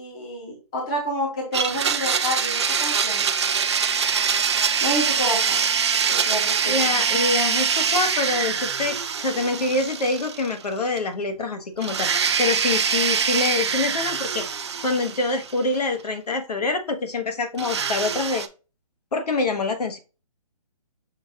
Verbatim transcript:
y otra como que te deja libertad. No es y, y has escuchado, pero decirte, o sea, te mentiría si te digo que me acuerdo de las letras así como tal, pero sí, sí, sí me, sí me suena porque cuando yo descubrí la del treinta de febrero, pues yo sí empecé a como buscar otras de, porque me llamó la atención.